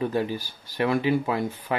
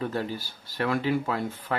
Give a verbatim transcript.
that is seventeen point five